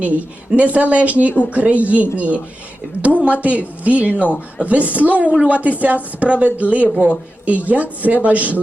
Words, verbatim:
незалежній Україні думати вільно, висловлюватися справедливо. І як це важливо.